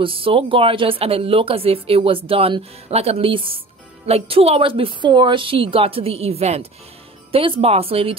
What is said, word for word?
was so gorgeous, and it looked as if it was done like at least like two hours before she got to the event. This boss lady